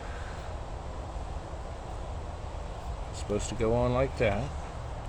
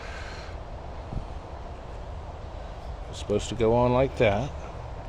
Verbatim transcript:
It's supposed to go on like that.